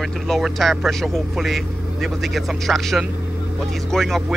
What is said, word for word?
Into the lower tire pressure, hopefully be able to get some traction, but he's going up with